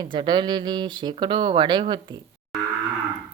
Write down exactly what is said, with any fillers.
जडवलेली शेकडो वाडे होती.